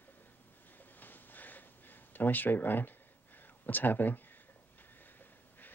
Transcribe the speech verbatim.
Tell me straight, Ryan. What's happening?